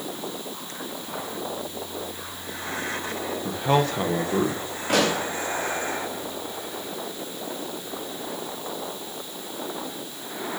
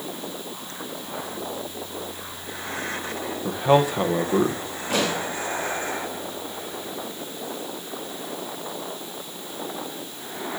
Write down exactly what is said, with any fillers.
Her health, however,